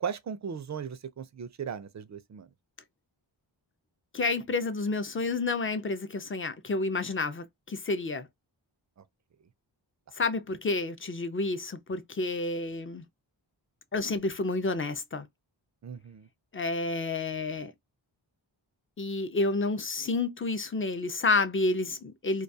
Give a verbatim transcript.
Quais conclusões você conseguiu tirar nessas duas semanas? Que a empresa dos meus sonhos não é a empresa que eu sonha que eu imaginava que seria. Ok, tá. Sabe por quê eu te digo isso? Porque eu sempre fui muito honesta. Uhum. Eh, e eu não sinto isso neles, sabe. Eles ele